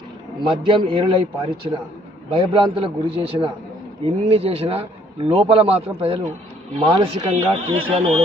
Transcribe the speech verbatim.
మద్యం ఏరులై పారిచ్చిన, భయభ్రాంతులకు గురి చేసిన, ఇన్ని చేసినా లోపల మాత్రం ప్రజలు మానసికంగా కేసీఆర్ను